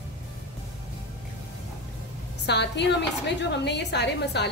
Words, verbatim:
साथ ही हम इसमें जो हमने ये सारे मसाले